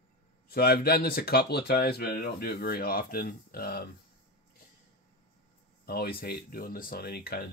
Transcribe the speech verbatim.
So I've done this a couple of times, but I don't do it very often. Um, I always hate doing this on any kind of